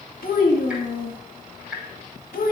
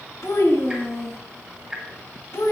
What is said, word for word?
Buyur.